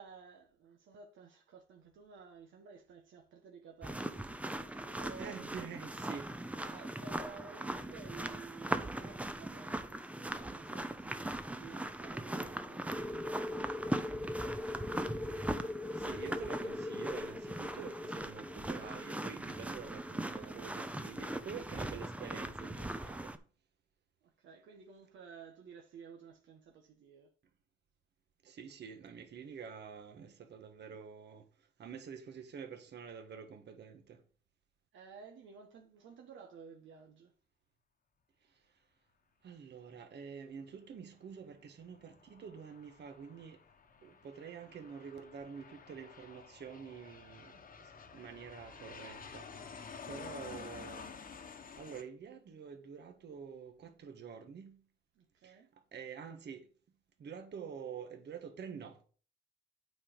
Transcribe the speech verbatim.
non so se ti sei accorto anche tu, ma mi sembra di stare insieme a te di capelli. Eh, sì. Un'esperienza positiva. Sì, sì, la mia clinica è stata davvero, ha messo a disposizione personale davvero competente. Eh, dimmi, quanto, quanto è durato il viaggio? Allora, eh, innanzitutto mi scuso perché sono partito due anni fa, quindi potrei anche non ricordarmi tutte le informazioni in maniera corretta. Però, allora, il viaggio è durato quattro giorni. Ok. Eh, anzi, durato, è durato tre notti.